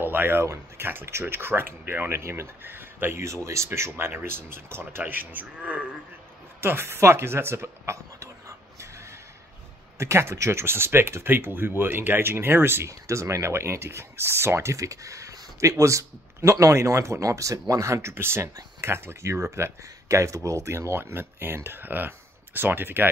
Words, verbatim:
Galileo and the Catholic Church cracking down on him, and they use all their special mannerisms and connotations. The fuck is that supposed... Oh, I don't know. The Catholic Church was suspect of people who were engaging in heresy. Doesn't mean they were anti-scientific. It was not ninety-nine point nine percent, one hundred percent Catholic Europe that gave the world the Enlightenment and uh, scientific age.